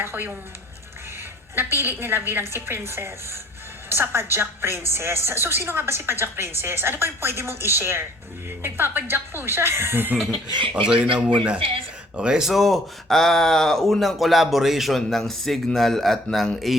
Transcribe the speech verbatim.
Ako yung napili nila bilang si Princess. Sa Padjak Princess. So, sino nga ba si Padjak Princess? Ano pa yung pwede mong i-share? Nagpapadjak po siya. O, so, yun na muna. Okay, so, uh, unang collaboration ng Signal at ng A